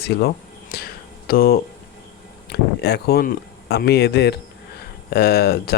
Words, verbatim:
ছিল। তো এখন আমি এদের